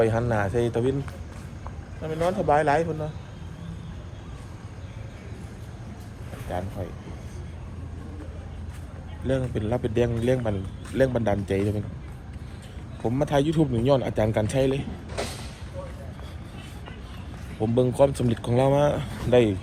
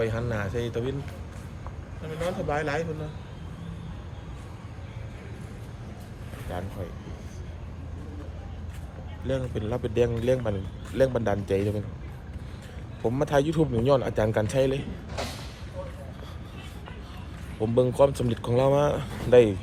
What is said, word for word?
ไปหันหน้าใส่ตะวินมันไปนอนสบายหลายคนเนาะอาจารย์ค่อยเรื่องเป็นรับเป็นเรื่องเรื่องบันเรื่องบันดาลใจใช่ไหมผมมาถ่ายยูทูบหนึ่งย้อนอาจารย์การใช้เลยผมเบิ่งความสำเร็จของเรามาได้